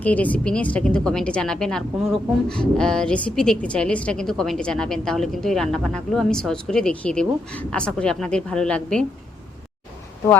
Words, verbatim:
এই রেসিপি নিয়ে সেটা কিন্তু কমেন্টে জানাবেন। আর কোনো রকম রেসিপি দেখতে চাইলে সেটা কিন্তু কমেন্টে জানাবেন, তাহলে কিন্তু এই রান্নাবান্নাগুলো আমি সহজ করে দেখিয়ে দেবো। আশা করি আপনাদের ভালো লাগবে। তো